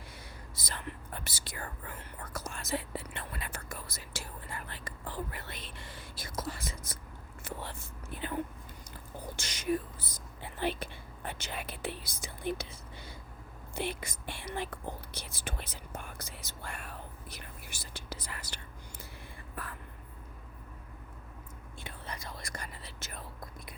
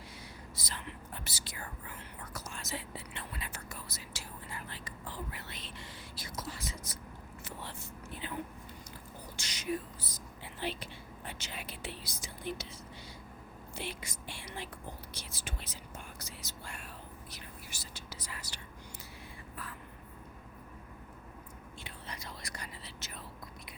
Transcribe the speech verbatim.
some obscure room or closet that no one ever goes into, and they're like, oh really, your closet's full of, you know, old shoes and like a jacket that you still need to fix and like old kids' toys in boxes. Wow, you know, you're such a disaster. Um, you know, that's always kind of the joke, because